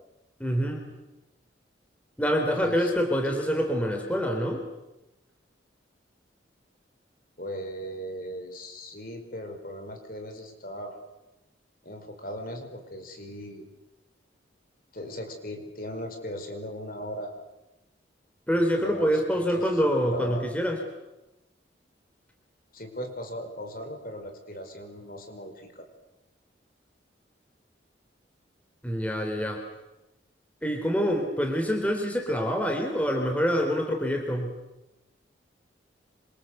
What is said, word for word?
Ujú. La ventaja creo es que podrías hacerlo como en la escuela, ¿no? Pues sí, pero el problema es que debes estar enfocado en eso porque sí te- se expi- tiene una expiración de una hora Pero decía que lo para podías pausar cuando, cuando grabar. quisieras. Sí puedes pausar- pausarlo, pero la expiración no se modifica. Ya, ya, ya. ¿Y cómo? Pues Luis entonces sí se clavaba ahí, o a lo mejor era algún otro proyecto.